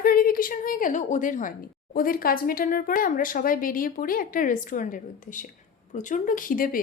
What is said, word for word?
Verification হয়ে গেল, ওদের হয়নি। ওদের কাজ মেটানোর পরে আমরা সবাই বেরিয়ে পড়ি একটা রেস্টুরেন্টের উদ্দেশ্যে। প্রচণ্ড খিদে পেয়ে